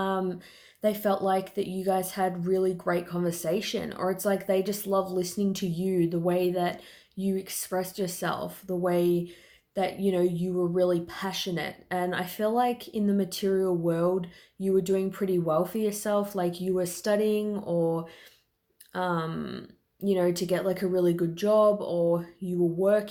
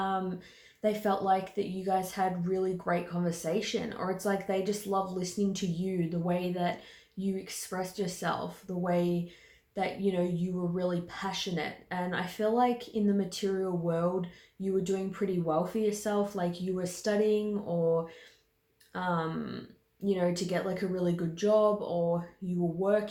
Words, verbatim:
Um, they felt like that you guys had really great conversation, or it's like they just love listening to you, the way that you expressed yourself, the way that, you know, you were really passionate. And I feel like in the material world, you were doing pretty well for yourself. Like you were studying or, um, you know, to get like a really good job, or you were working.